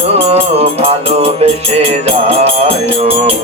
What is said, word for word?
ভালোবেসে যায়।